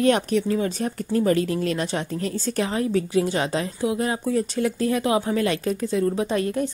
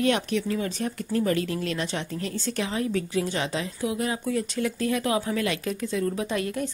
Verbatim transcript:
ये आपकी अपनी मर्जी, आप कितनी बड़ी रिंग लेना चाहती हैं, इसे क्या ही बिग रिंग चाहता है। तो अगर आपको ये अच्छी लगती है तो आप हमें लाइक करके ज़रूर बताइएगा।